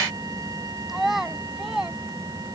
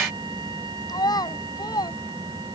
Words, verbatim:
I love this.